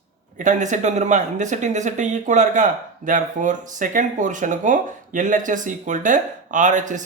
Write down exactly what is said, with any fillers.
இட்டா இந்த செட் வந்துருமா இந்த செட் இந்த செட் ஈக்குவலா இருக்கா therefore second போர்ஷனுக்கும் L H S equal to R H S